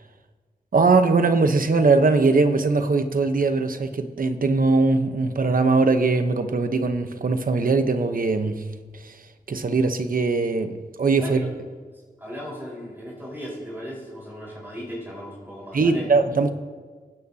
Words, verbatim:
Ah, qué buena conversación. La verdad me quedaría conversando hobbies todo el día, pero sabes que te- tengo un, un panorama ahora que me comprometí con, con un familiar y tengo que, que salir. Así que, oye, Dale, fue. hablamos en, en estos días, si te parece, hacemos alguna llamadita y charlamos un poco más, Sí, dale. ta- estamos